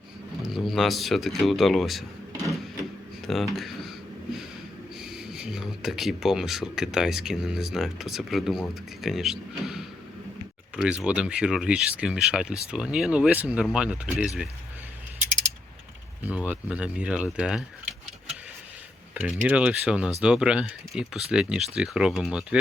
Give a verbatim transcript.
Ну, у нас все-таки вдалося. Так. Ну, такий помисел китайський, не, не знаю, хто це придумав такий, звісно. Производимо хірургічне вмішательство. Ні, ну висунь нормально, то лезвие. Ну от, ми наміряли, да? Приміряли, все у нас добре. І останній штрих робимо отвір.